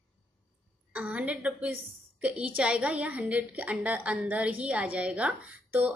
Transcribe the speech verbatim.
Hundred rupees each आएगा या hundred के अंडर अंदर ही आ जाएगा। तो